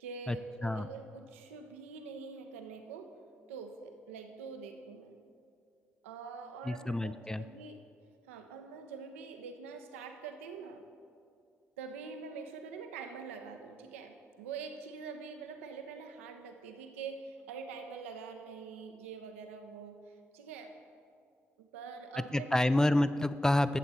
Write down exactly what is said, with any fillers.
कि अच्छा। अगर कुछ भी नहीं है करने को, तो फिर लाइक तो देखूँ मैं। अ, जी, और समझ मैं गया। जभी भी हाँ, और मैं जभी भी देखना स्टार्ट करती हूँ ना, तभी मैं मेक श्योर करती हूँ मैं टाइमर लगा दूँ, ठीक है? वो एक चीज़ अभी मतलब पहले-पहले हार्ड लगती थी कि अरे टाइमर लगा नहीं, ये वगैरह वो, ठीक है? पर अब अच्छा, जब मैं टाइमर मतलब कहाँ पे